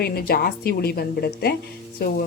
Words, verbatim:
ಇನ್ನು ಜಾಸ್ತಿ ಹುಳಿ ಬಂದ್ಬಿಡುತ್ತೆ. ಸೊ